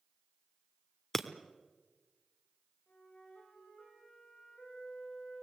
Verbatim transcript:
(no speech)